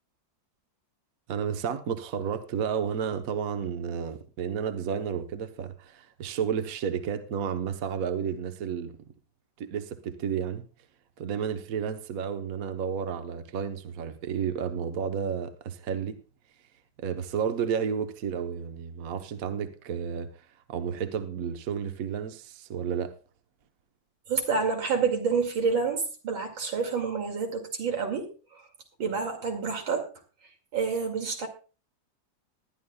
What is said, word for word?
انا من ساعه ما اتخرجت بقى، وانا طبعا آه، بان انا ديزاينر وكده، فالشغل في الشركات نوعا ما صعب قوي للناس اللي بت- لسه بتبتدي يعني. فدايما الفريلانس بقى، وان انا ادور على كلاينتس ومش عارف ايه، بيبقى الموضوع ده اسهل لي. آه، بس برضه ليه عيوبه كتير قوي يعني. ما اعرفش انت عندك آه، او محيطه بالشغل فريلانس ولا لا؟ بص، انا بحب جدا الفريلانس، بالعكس شايفه مميزاته كتير قوي. بيبقى وقتك براحتك. آه، بتشتغل